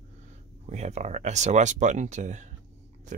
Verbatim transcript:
We have our S O S button to